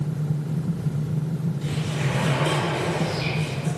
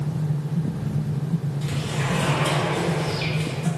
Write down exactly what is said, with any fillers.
(no speech)